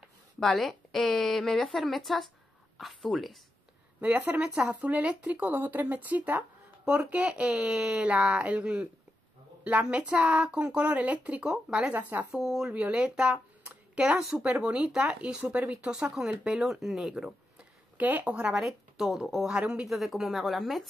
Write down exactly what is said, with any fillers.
¿vale? Eh, me voy a hacer mechas azules. Me voy a hacer mechas azul eléctrico, dos o tres mechitas, porque eh, la, el, las mechas con color eléctrico, ¿vale? Ya sea azul, violeta, quedan súper bonitas y súper vistosas con el pelo negro. Que os grabaré todo. Os haré un vídeo de cómo me hago las mechas